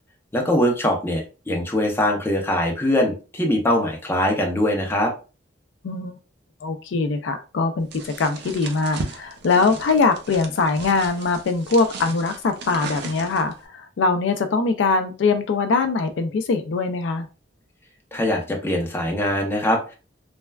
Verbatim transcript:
แล้วก็เวิร์กช็อปเนี่ยยังช่วยสร้างเครือข่ายเพื่อนที่มีเป้าหมายคล้ายกันด้วยนะครับ อืมโอเคเลยค่ะก็เป็นกิจกรรมที่ดีมากแล้วถ้าอยากเปลี่ยนสายงานมาเป็นพวกอนุรักษ์สัตว์ป่าแบบเนี้ยค่ะเราเนี่ยจะต้องมีการเตรียมตัวด้านไหนเป็นพิเศษด้วยไหมคะถ้าอยากจะเปลี่ยนสายงานนะครับ